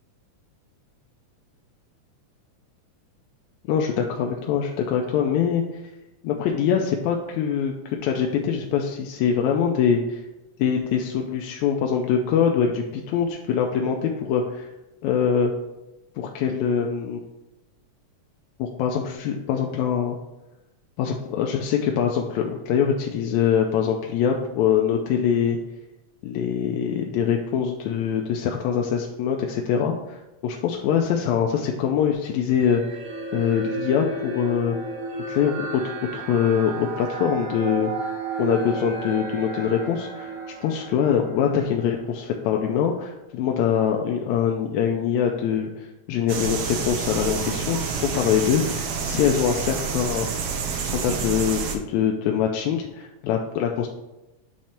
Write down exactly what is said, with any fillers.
Non, je suis d'accord avec toi, je suis d'accord avec toi, mais, mais après, l'I A, c'est pas que, que ChatGPT, je sais pas si c'est vraiment des, des, des solutions, par exemple, de code ou avec du Python, tu peux l'implémenter pour, euh, euh, pour qu'elle, euh, pour, par exemple, fu- par exemple, un, par exemple, je sais que, par exemple, d'ailleurs, utilise, euh, par exemple, l'I A pour euh, noter les, les, les réponses de, de certains assessments, et cetera. Donc je pense que ouais, ça, c'est un- ça, c'est comment utiliser euh, euh, l'I A pour, euh, pour d'ailleurs, autre, autre, euh, autre plateforme de, on a besoin de, de noter une réponse. Je pense que ouais, voilà, t'as qu'une réponse faite par l'humain, tu demandes à, une- un- à une I A de générer une autre réponse à la même question, tu compares les deux. Si elles ont un certain pourcentage de, de, de matching, la, la